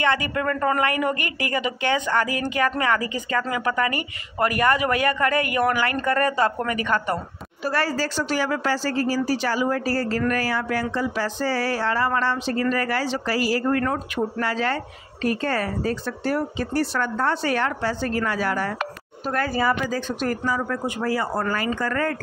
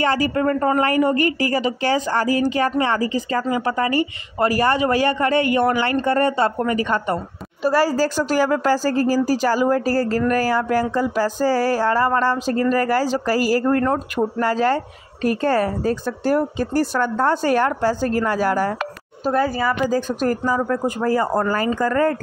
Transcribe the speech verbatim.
आधी payment online होगी, ठीक है। तो कैश आधी इनके हाथ में, आधी किसके हाथ में पता नहीं। और यहाँ जो भैया खड़े ये ऑनलाइन कर रहे हैं, तो आपको मैं दिखाता हूँ। तो गाइस देख सकते हो यहाँ पे पैसे की गिनती चालू है, ठीक है। गिन रहे हैं यहाँ पे अंकल पैसे, आराम आराम से गिन रहे गाइस, जो कहीं एक भी नोट छूट ना जाए, ठीक है। देख सकते हो कितनी श्रद्धा से यार पैसे गिना जा रहा है। तो गाइस यहाँ पे देख सकते हो इतना रुपये कुछ भैया ऑनलाइन कर रहे हैं।